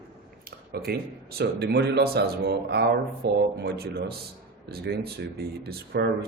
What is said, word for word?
Okay, so the modulus as well, R four modulus is going to be the square root